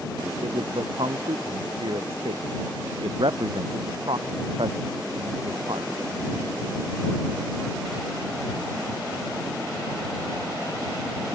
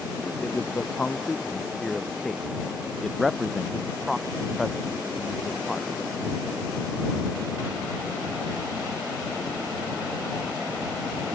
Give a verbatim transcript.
It was the concrete atmosphere of state. It represented the proxy president and his party.